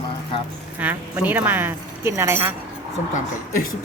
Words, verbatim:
มาครับฮะวันนี้เรามากินอะไรคะส้มตำกับเอ๊ะ